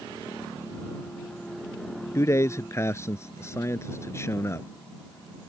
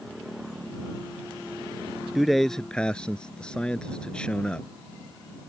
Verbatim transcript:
Two days had passed since the scientist had shown up.